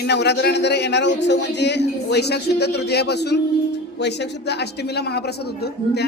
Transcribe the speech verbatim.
नवरात्रानंतर येणारा उत्सव म्हणजे वैशाख शुद्ध तृतीयापासून वैशाख शुद्ध अष्टमीला महाप्रसाद होतो. त्या